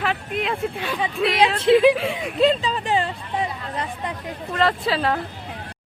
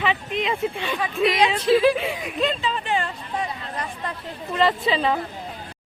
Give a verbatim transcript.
হাঁটতে আছি হাঁটতে আছি কিন্তু আমাদের রাস্তা রাস্তা শেষ পুরাচ্ছে না।